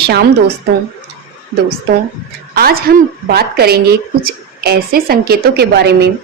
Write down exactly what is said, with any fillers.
शाम दोस्तों दोस्तों आज हम बात करेंगे कुछ ऐसे संकेतों के बारे में